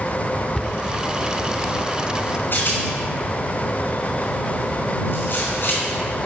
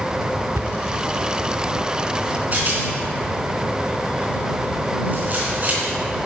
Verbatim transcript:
(no speech)